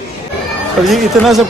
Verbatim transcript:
पर ये इतना सब